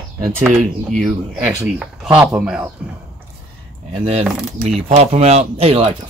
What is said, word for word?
until you actually pop them out. And then when you pop them out, they like to